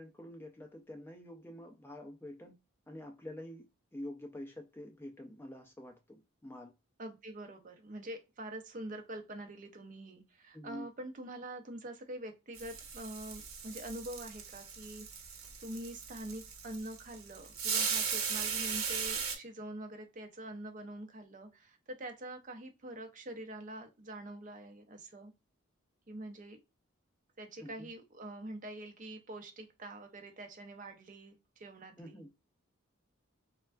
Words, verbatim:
कडून घेतला तर त्यांनाही योग्य मग भाव भेटेल आणि आपल्यालाही योग्य पैशात ते भेटेल मला असं वाटतं माल. अगदी बरोबर. म्हणजे फारच सुंदर कल्पना दिली तुम्ही ही. हं, अ, हं. पण तुम्हाला तुमचा असं काही व्यक्तिगत अ, म्हणजे अनुभव आहे का, की तुम्ही स्थानिक अन्न खाल्लं किंवा हा शेतमाल घेऊन ते शिजवून वगैरे त्याचं अन्न बनवून खाल्लं, तर त्याचा काही फरक शरीराला जाणवला आहे असं? की म्हणजे त्याची हं, हं. काही अ, म्हणता येईल की पौष्टिकता वगैरे त्याच्याने वाढली हं, जेवणातली? हं.